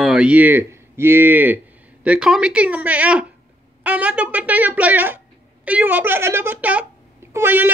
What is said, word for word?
Uh, yeah, yeah. They call me King of Mayor. I'm a double player. You are black, I never top. Where you